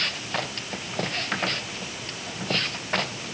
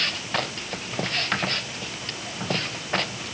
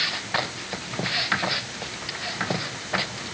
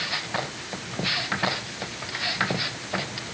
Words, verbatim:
(no speech)